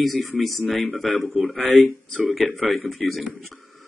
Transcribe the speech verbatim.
easy for me to name a variable called a, so it would get very confusing.